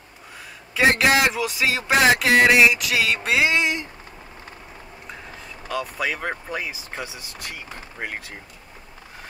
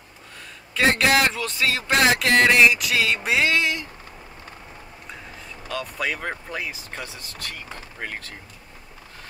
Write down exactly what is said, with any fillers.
Okay guys, we'll see you back at H E B. Our favorite place, because it's cheap, really cheap.